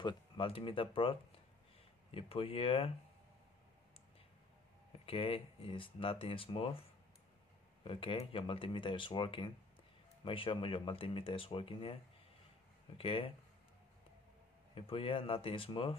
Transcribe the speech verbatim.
put multimeter probe, you put here. Okay, is nothing smooth. Okay, your multimeter is working. Make sure your multimeter is working here. Okay, you put here, nothing smooth.